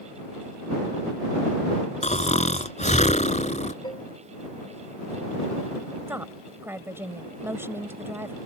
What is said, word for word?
Stop, cried Virginia, motioning to the driver.